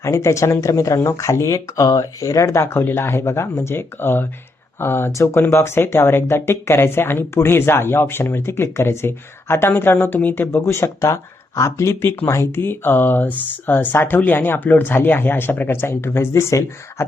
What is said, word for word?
आणि त्याच्यानंतर मित्रांनो खाली एक एरर दाखवलेला आहे बघा, म्हणजे एक चौकोनी बॉक्स आहे, त्यावर एकदा टिक करायचं आहे आणि पुढे जा या ऑप्शनवरती क्लिक करायचे. आता मित्रांनो तुम्ही ते बघू शकता, आपली पीक माहिती साठवली आणि अपलोड झाली आहे, अशा प्रकारचा इंटरफेस दिसेल.